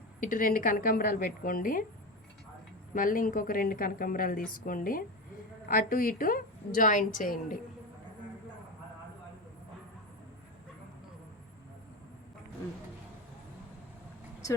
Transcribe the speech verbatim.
ఇటు రెండు కనకాంబరాలు పెట్టుకోండి, మళ్ళీ ఇంకొక రెండు కనకాంబరాలు తీసుకోండి, అటు ఇటు జాయింట్ చేయండి.